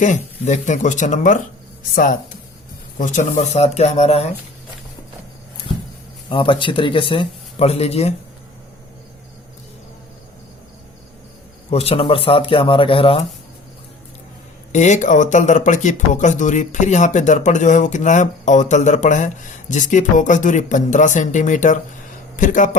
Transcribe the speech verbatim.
Okay, देखते हैं question number सात। क्वेश्चन नंबर सात क्या हमारा है, आप अच्छी तरीके से पढ़ लीजिए। क्वेश्चन नंबर सात क्या हमारा कह रहा, एक अवतल दर्पण की फोकस दूरी, फिर यहाँ पे दर्पण जो है वो कितना है, अवतल दर्पण है, जिसकी फोकस दूरी पंद्रह सेंटीमीटर, फिर का